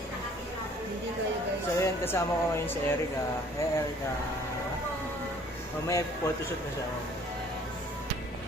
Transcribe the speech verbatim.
So ayan, kasama ko ngayon si Erica. Hey Erica. Mamaya photoshoot na siya.